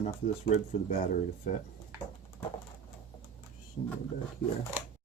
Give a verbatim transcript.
enough of this rib for the battery to fit. Just in there back here.